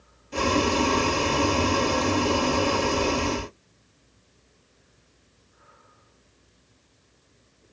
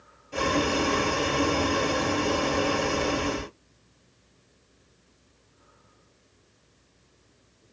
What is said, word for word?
(no speech)